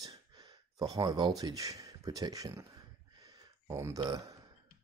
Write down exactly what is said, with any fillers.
for high voltage protection on the